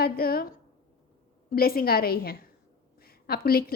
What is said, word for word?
बाद ब्लेसिंग आ रही है, आपको लिख